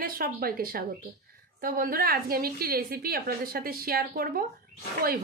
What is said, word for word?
সবাইকে স্বাগত। তো বন্ধুরা, আজকে আমি একটি রেসিপি আপনাদের সাথে শেয়ার করব। ওই